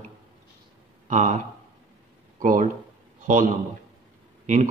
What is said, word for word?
are called whole number. In